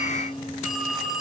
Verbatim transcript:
(no speech)